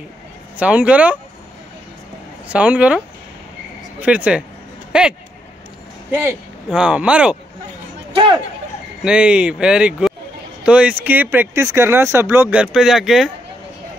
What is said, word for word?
Sound करो, sound करो फिर से। हिट। हाँ मारो। नहीं, वेरी गुड। तो इसकी प्रैक्टिस करना सब लोग घर पे जाके।